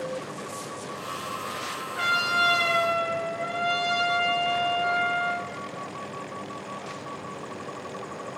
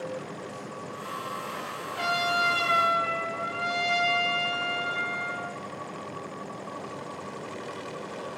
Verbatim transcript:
(no speech)